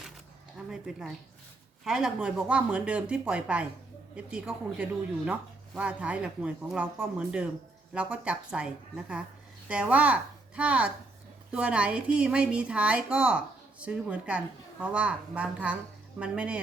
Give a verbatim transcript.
ไม่เป็นไรท้ายหลักหน่วยบอกว่าเหมือนเดิมที่ปล่อยไป เอฟ ซี ก็คงจะดูอยู่เนาะว่าท้ายหลักหน่วยของเราก็เหมือนเดิมเราก็จับใส่นะคะแต่ว่าถ้าตัวไหนที่ไม่มีท้ายก็ซื้อเหมือนกันเพราะว่าบางครั้งมันไม่แน่